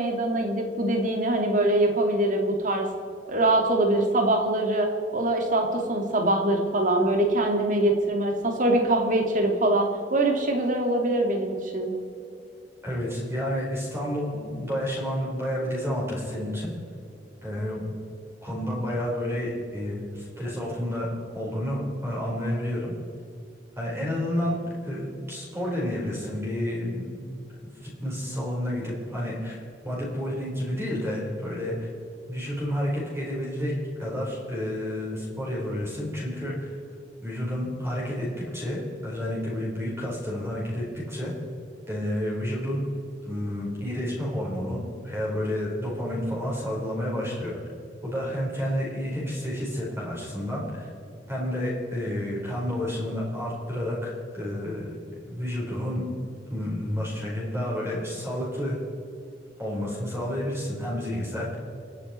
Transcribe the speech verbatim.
meydana gidip bu dediğini hani böyle yapabilirim, bu tarz rahat olabilir sabahları, ola işte hafta sonu sabahları falan böyle kendime getirme açısından, sonra bir kahve içerim falan. Böyle bir şey güzel olabilir benim için. Evet, yani İstanbul'da yaşaman bayağı bir dezavantaj senin için. Ee, Bu konuda bayağı böyle e, stres altında olduğunu e, anlayabiliyorum. Yani en azından e, spor deneyebilirsin. Bir fitness salonuna gidip hani bodybuilding gibi değil de böyle vücudun hareket edebilecek kadar e, spor yapabilirsin. Çünkü vücudun hareket ettikçe, özellikle böyle büyük kasların hareket ettikçe e, vücudun e, iyileşme hormonu veya böyle dopamin falan salgılamaya başlıyor. Bu da hem kendi iyi hisse- hissetmen açısından hem de e, kan dolaşımını arttırarak e, vücudunun hmm, nasıl söyleyeyim daha böyle sağlıklı olmasını sağlayabilirsin. Hem zihinsel